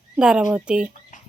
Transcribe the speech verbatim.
दाराभोवती